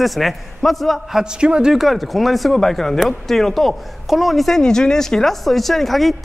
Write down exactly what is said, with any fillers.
ですね。まずははちきゅうまデューク アール ってこんなにすごいバイクなんだよっていうのと、このにせんにじゅうねん式ラストいちだいに限って